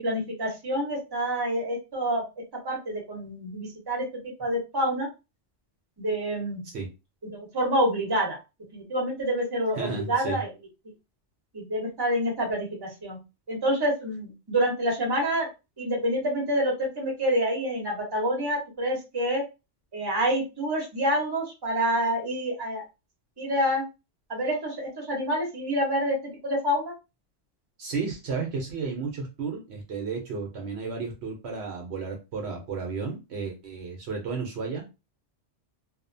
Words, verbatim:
planificación está esto, esta parte de con, visitar este tipo de fauna de, sí. de forma obligada. Definitivamente debe ser obligada sí. y, y debe estar en esta planificación. Entonces, durante la semana, independientemente del hotel que me quede ahí en la Patagonia, ¿tú crees que eh, hay tours guiados para ir a, ir a, a ver estos, estos animales y ir a ver este tipo de fauna? Sí, sabes que sí, hay muchos tours. Este, de hecho, también hay varios tours para volar por, por avión, eh, eh, sobre todo en Ushuaia.